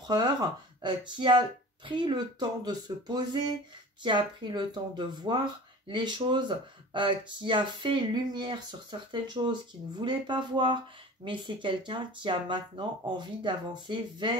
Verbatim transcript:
l'empereur euh, qui a pris le temps de se poser, qui a pris le temps de voir les choses, euh, qui a fait lumière sur certaines choses qu'il ne voulait pas voir, mais c'est quelqu'un qui a maintenant envie d'avancer vers